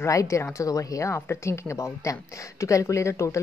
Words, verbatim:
write their answers over here after thinking about them. To calculate the total